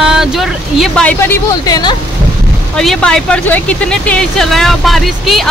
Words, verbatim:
जो ये वाइपर ही बोलते हैं ना, और ये वाइपर जो है कितने तेज चल रहा है और बारिश की